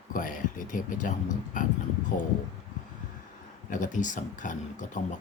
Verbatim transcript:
แควหรือเทพเจ้าเมืองปากน้ำโพแล้วก็ที่สำคัญก็ต้องมา